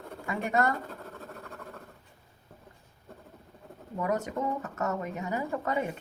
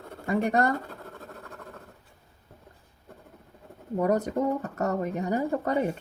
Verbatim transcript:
단계가 멀어지고 가까워 보이게 하는 효과를